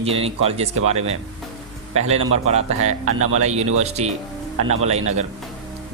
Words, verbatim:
Engineering colleges के बारे में। पहले नंबर पर आता है अन्नामलाई यूनिवर्सिटी अन्नामलाई नगर।